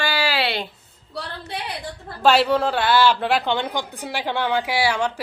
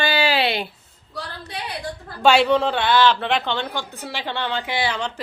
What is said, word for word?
ভাই বোনেরা আপনারা কমেন্ট করতেছেন না কেন আমাকে আমার